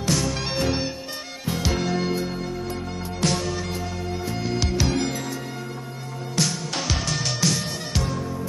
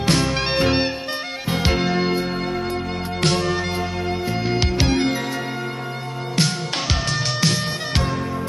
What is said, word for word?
(no speech)